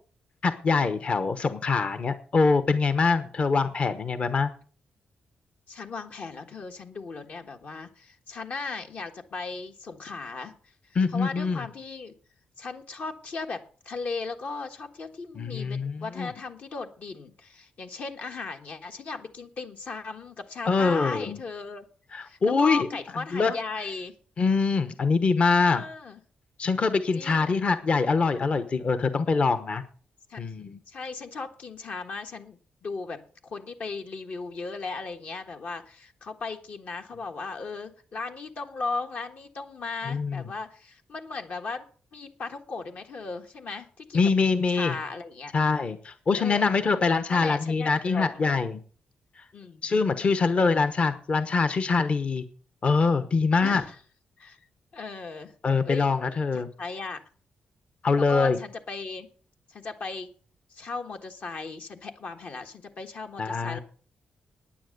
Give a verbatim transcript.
หัดใหญ่แถวสงขลาเงี้ยโอ้เป็นไงบ้างเธอวางแผนยังไงไว้บ้างฉันวางแผนแล้วเธอฉันดูแล้วเนี่ยแบบว่าฉันน่ะอยากจะไปสงขลาอืมเพราะว่าด้อืมอืมวยความที่ฉันชอบเที่ยวแบบทะเลแล้วก็ชอบเที่ยวที่อืมีเป็นวัฒนธรมรมที่โดดดิ่นอย่างเช่นอาหารเงี้ยฉันอยากไปกินติ่มซำกับชาเวใต้ออเธอแล้วก็อุ้ยไก่ทอดหาเลิศดใหญ่อืมอันนี้ดีมาเกออฉันเคยไปกินจริง ชาที่หาดใหญ่อร่อยอร่อยจริงเออเธอต้องไปลองนะฉันอืมใช่ฉันชอบกินชามากฉันดูแบบคนที่ไปรีวิวเยอะและอะไรเงี้ยแบบว่าเขาไปกินนะเขาบอกว่าเออร้านนี้ต้องลองร้านนี้ต้องมาอืมแบบว่ามันเหมือนแบบว่ามีปลาท่องโกะด้วยไหมเธอใช่ไหมที่กินมีกับมีมีชาอะไรเงี้ยใช่โอ้เออฉันแนะนำให้เธอไปร้านนั่นแหละชาร้านนี้ฉันอยากจะไปนะที่ลองหาดใหญ่อืม ชื่อเหมือนชื่อฉันเลยร้านชาร้านชาชื่อชาลีเออดีมาก เออเออไปเอ้ยลองนะเธอฉันไปอ่ะแล้วก็เอาเลยฉันจะไปฉันจะไปเช่ามอเตอร์ไซค์ฉันแพะวางแผนแล้วฉันจะไปเช่ามอนะ เตอร์ไซค์